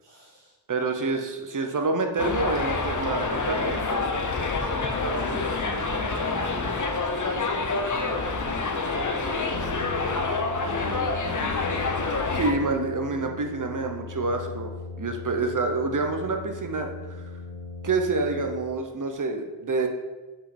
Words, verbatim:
Pero si es, si es solo meterlo, podemos hacer una mecánica. Sí, man, una piscina me da mucho asco. Y después, esa, digamos, una piscina que sea, digamos, no sé, de